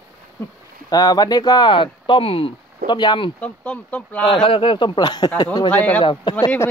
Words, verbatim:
วันนี้ก็ต้มต้มยำต้มต้มต้มปลาเขาเรียกต้มปลาสมุนไพรครับวันนี้